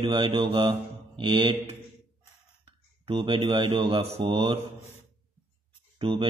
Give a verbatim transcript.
divide होगा eight, to पे divide होगा फोर, टू पे